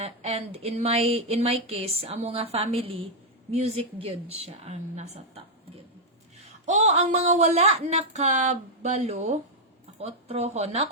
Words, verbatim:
and in my in my case, amo nga family, music gyud siya ang nasa top gyud. O ang mga wala nakabalo, ako troho na